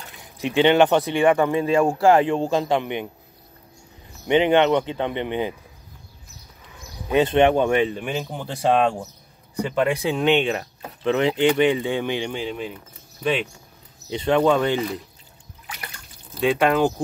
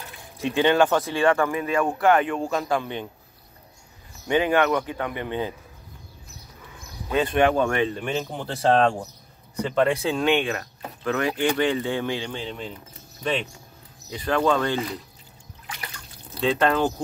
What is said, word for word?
Si tienen la facilidad también de ir a buscar, ellos buscan también. Miren algo aquí también, mi gente. Eso es agua verde. Miren cómo está esa agua. Se parece negra, pero es, es verde. Eh. Miren, miren, miren. Ve, eso es agua verde. De tan oscuro.